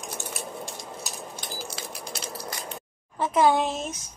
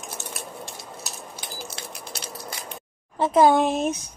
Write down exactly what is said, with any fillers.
Hi guys,